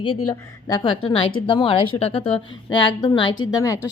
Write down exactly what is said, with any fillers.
দিয়ে দিল। দেখো একটা নাইটির দামও আড়াইশো টাকা, তো একদম নাইটির দামে একটা